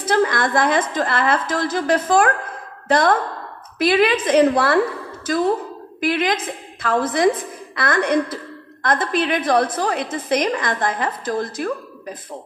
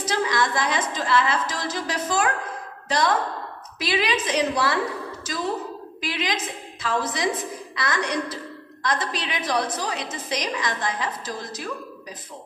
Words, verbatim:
system, as I have, to, I have told you before, the periods in one, two periods, thousands, and in other periods also it is same as I have told you before.